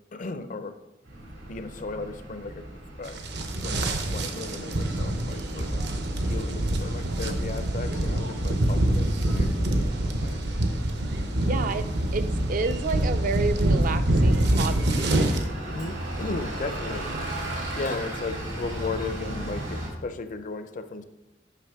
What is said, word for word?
or be in a soil or spring like a uh, like therapy aspect, you know, just like cultivate. Yeah, it it is like a very relaxing hobby. Mm-hmm. Definitely. Yeah, it's like rewarding and like especially if you're growing stuff from